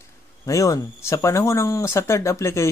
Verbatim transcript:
Ngayon, sa panahon ng sa third application,